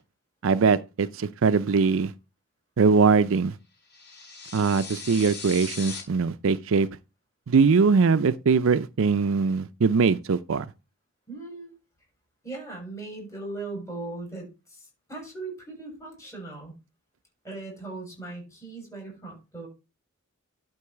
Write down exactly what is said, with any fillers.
I bet it's incredibly rewarding uh, to see your creations, you know, take shape. Do you have a favorite thing you've made so far? Mm, yeah, I made a little bowl that's actually pretty functional. It holds my keys by the front door.